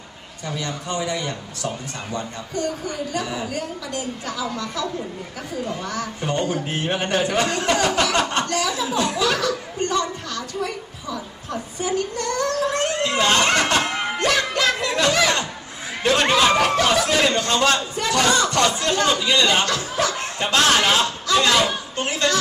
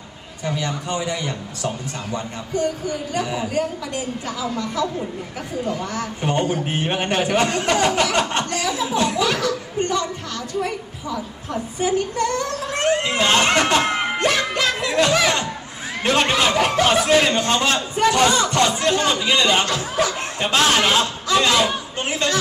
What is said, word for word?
จะพยายามเข้าให้ได้อย่าง สองถึงสาม วันครับคือคือเรื่องของเรื่องประเด็นจะเอามาเข้าหุ่นเนี่ยก็คือแบบว่าจะบอกว่าหุ่นดีว่างั้นเถอะใช่ไหมแล้วจะบอกว่าคุณรอนขาช่วยถอดถอดเสื้อนิดนึงจริงเหรออยากอยากเลยเดี๋ยวก่อนเดี๋ยวก่อนถอดเสื้อเนี่ยหมายความว่าถอดถอดเสื้อทั้งหมดอย่างเงี้ยเลยเหรอจะบ้าเหรอไม่เอาตรงนี้เป็น